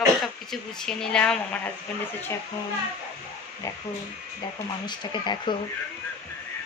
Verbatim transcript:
সব কিছু গুছিয়ে নিলাম। আমার হাজব্যান্ড এসেছে এখন, দেখো দেখো মানুষটাকে দেখো।